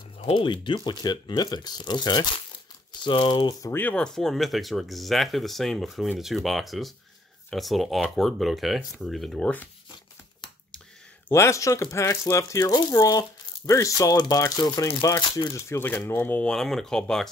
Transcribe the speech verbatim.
Holy duplicate mythics. Okay. So three of our four mythics are exactly the same between the two boxes. That's a little awkward, but okay. Rudy the Dwarf. Last chunk of packs left here. Overall, very solid box opening. Box two just feels like a normal one. I'm going to call box